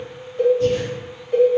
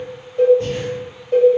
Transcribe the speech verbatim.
(no speech)